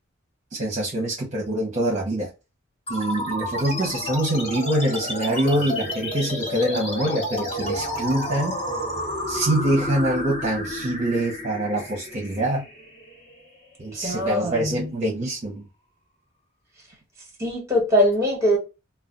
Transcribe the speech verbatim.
sensaciones que perduren toda la vida. Y, y nosotros pues estamos en vivo en el escenario y la gente se lo queda en la memoria, pero quienes pintan sí dejan algo tangible para la posteridad. Se me parece bellísimo. Sí, totalmente.